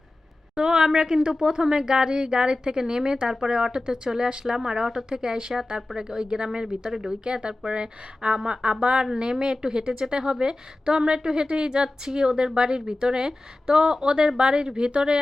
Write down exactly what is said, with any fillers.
তো আমরা কিন্তু প্রথমে গাড়ি গাড়ির থেকে নেমে তারপরে অটোতে চলে আসলাম। আর অটো থেকে আইসা তারপরে ওই গ্রামের ভিতরে ঢুকে তারপরে আবার নেমে একটু হেঁটে যেতে হবে। তো আমরা একটু হেঁটেই যাচ্ছি ওদের বাড়ির ভিতরে। তো ওদের বাড়ির ভিতরে